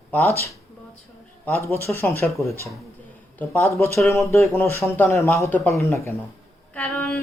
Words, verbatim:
পাঁচ বছর পাঁচ বছর সংসার করেছেন। তো পাঁচ বছরের মধ্যে কোনো সন্তানের মা হতে পারলেন না কেন? কারণ